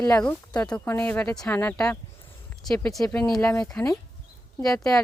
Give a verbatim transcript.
লাগুক ততক্ষণে এবারে ছানাটা চেপে চেপে নিলাম এখানে যাতে আর